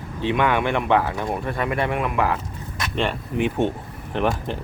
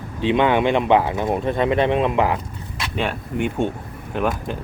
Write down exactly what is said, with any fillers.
ดีมากไม่ลำบากนะผมถ้าใช้ไม่ได้ไม่ลำบากเนี่ยมีผุเห็นปะเนี่ย